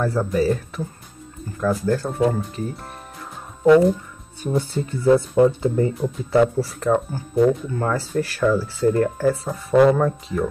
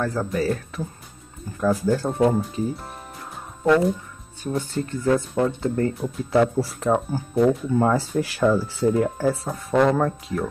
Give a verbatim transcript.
mais aberto, no caso dessa forma aqui, ou se você quiser, você pode também optar por ficar um pouco mais fechado, que seria essa forma aqui, ó.